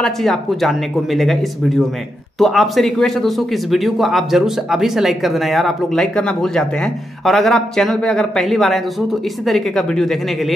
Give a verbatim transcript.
वाला चीज आपको जानने को मिलेगा इस वीडियो में। तो आपसे रिक्वेस्ट है दोस्तों कि इस वीडियो को आप जरूर से अभी से लाइक कर देना यार, आप लोग लाइक करना भूल जाते हैं। और अगर आप चैनल पे अगर पहली बार आए दोस्तों तो इसी तरीके का वीडियो देखने के लिए